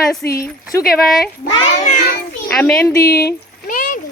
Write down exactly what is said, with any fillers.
માસી શું કહેવાય? આ મહેંદી.